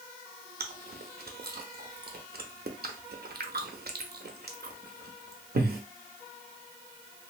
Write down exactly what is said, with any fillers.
(no speech)